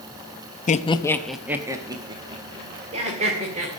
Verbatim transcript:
(no speech)